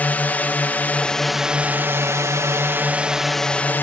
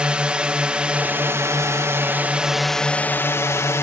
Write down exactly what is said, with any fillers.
(no speech)